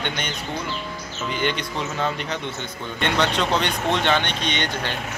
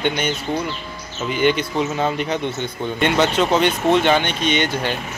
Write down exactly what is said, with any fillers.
नहीं स्कूल, कभी एक स्कूल में नाम लिखा दूसरे स्कूल में। जिन बच्चों को भी स्कूल जाने की एज है